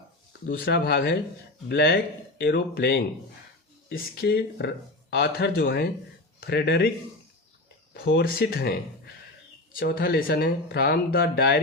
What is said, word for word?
दूसरा भाग है ब्लैक एरोप्लेन। इसके ऑथर जो हैं फ्रेडरिक फोर्सिथ हैं। चौथा लेसन है फ्रॉम द डायरी